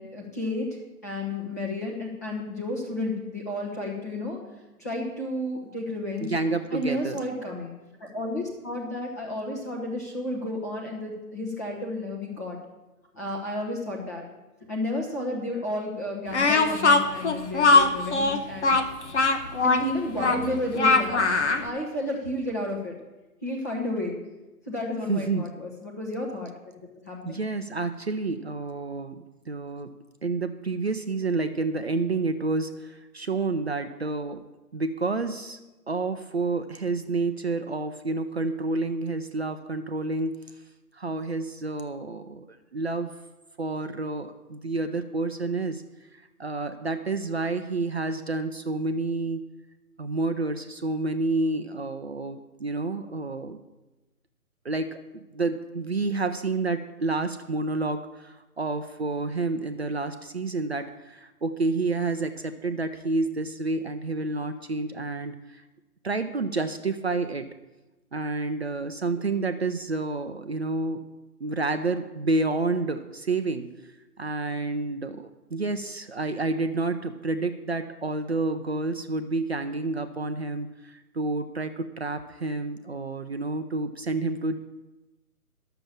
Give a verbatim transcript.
uh, Kate and Marian and, and Joe's student, they all tried to, you know, try to take revenge. Gang up I never together. saw it coming. I always thought that I always thought that the show will go on and that his character will never be caught. Uh, I always thought that. I never saw that they would all uh, gang up I again and they would take sacrificed revenge. it, And but that and was even while they the were doing that, drama. I felt that he'll get out of it. He'll find a way. So that is what my thought was. What was your thought when this was happening? Yes, actually, uh, the, in the previous season, like in the ending, it was shown that uh, because of uh, his nature of, you know, controlling his love, controlling how his uh, love for uh, the other person is, uh, that is why he has done so many uh, murders, so many, uh, you know, uh, like the we have seen that last monologue of uh, him in the last season, that okay, he has accepted that he is this way and he will not change, and try to justify it, and uh, something that is uh, you know rather beyond saving. And uh, yes, I, I did not predict that all the girls would be ganging up on him to try to trap him, or you know to send him to